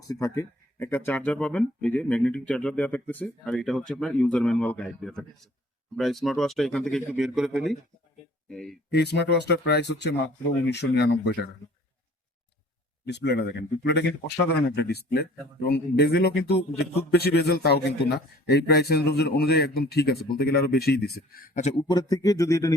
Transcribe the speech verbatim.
থাকে। একটা চার্জার পাবেন, এই যে ম্যাগনেটিক চার্জার দেওয়া থাকতেছে, আর এটা হচ্ছে আপনার ইউজার ম্যানুয়াল গাইড দেওয়া থাকতেছে। আমরা স্মার্ট ওয়াচটা এখান থেকে একটু বের করে ফেলি। এই স্মার্ট ওয়াচটার প্রাইস হচ্ছে মাত্র উনিশশো নিরানব্বই টাকা। ডিসপ্লেটা দেখেন, ডিসপ্লেটা কিন্তু অসাধারণ একটা ডিসপ্লে, এবং বেজেলও কিন্তু যে খুব বেশি বেজেল তাও কিন্তু না, এই প্রাইস অনুযায়ী একদম ঠিক আছে, বলতে গেলে আরো বেশিই দিছে। আচ্ছা, উপরের থেকে যদি এটা